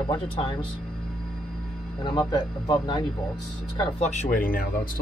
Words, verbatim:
a bunch of times, and I'm up at above ninety volts. It's kind of fluctuating now, though. It's still